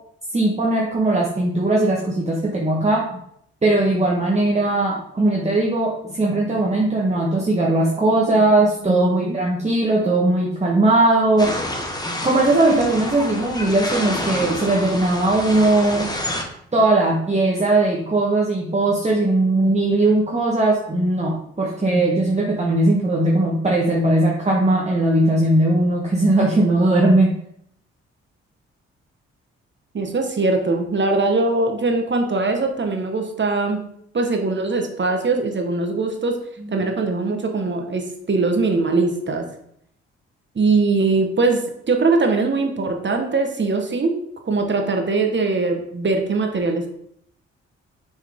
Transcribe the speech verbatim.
sí poner como las pinturas y las cositas que tengo acá, pero de igual manera, como yo te digo, siempre en todo momento no atosigar las cosas, todo muy tranquilo, todo muy calmado, como esas habitaciones así movidas en las que se le llenaba a uno toda la pieza de cosas y pósters y mil y un cosas, no, porque yo siento que también es importante como preservar esa calma en la habitación de uno, que es en la que uno duerme. Eso es cierto. La verdad, yo, yo en cuanto a eso también me gusta, pues según los espacios y según los gustos, también aconsejo mucho como estilos minimalistas. Y pues yo creo que también es muy importante, sí o sí, como tratar de, de ver qué materiales